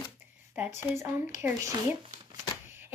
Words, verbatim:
That's his um care sheet.